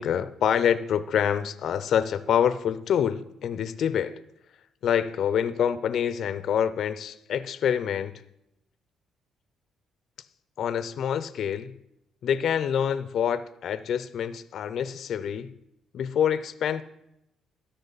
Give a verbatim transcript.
uh, pilot programs are such a powerful tool in this debate. Like uh, when companies and governments experiment on a small scale, they can learn what adjustments are necessary before expand,